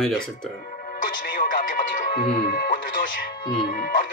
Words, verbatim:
नहीं जा सकता है। कुछ नहीं होगा आपके पति को, वो निर्दोष है।